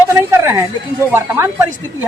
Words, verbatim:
नहीं कर रहे हैं, लेकिन जो वर्तमान परिस्थिति है